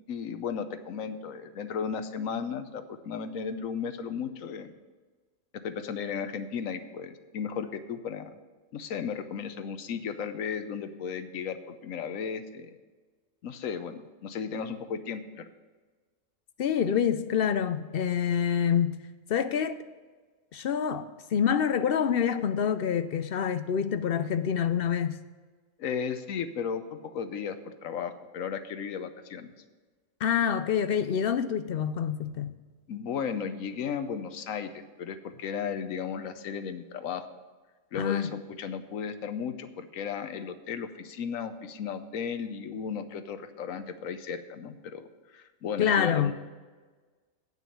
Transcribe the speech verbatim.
Y bueno, te comento, eh, dentro de unas semanas, aproximadamente dentro de un mes o lo mucho, eh, estoy pensando en ir a Argentina y pues, ¿quién mejor que tú para, no sé, me recomiendas algún sitio tal vez donde poder llegar por primera vez? Eh, no sé, bueno, no sé si tengas un poco de tiempo, claro. Sí, Luis, claro. Eh, ¿sabes qué? Yo, si mal no recuerdo, vos me habías contado que, que ya estuviste por Argentina alguna vez. Eh, sí, pero fue pocos días por trabajo, pero ahora quiero ir de vacaciones. Ah, ok, ok. ¿Y dónde estuviste vos cuando fuiste? Bueno, llegué a Buenos Aires, pero es porque era, el, digamos, la sede de mi trabajo. Luego de eso, Ah, pucha, no pude estar mucho porque era el hotel, oficina, oficina, hotel y uno que otro restaurante por ahí cerca, ¿no? Pero bueno, estuve claro.